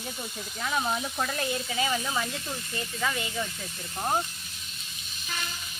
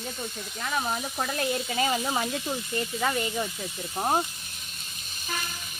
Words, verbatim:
மஞ்சத்தூள் சேர்த்துக்கலாம். நம்ம வந்து குடலை ஏற்கனவே வந்து மஞ்சத்தூள் சேர்த்து தான் வேக வச்சு வச்சுருக்கோம்.